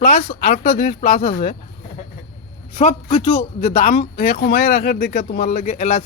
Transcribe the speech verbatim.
plus আরেকটা জিনিস plus আছে সব কিছু যে দাম হে কমাই রাখার দিকে তোমার লাগে এলাচ